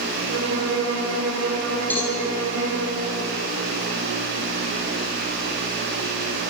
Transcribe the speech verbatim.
(no speech)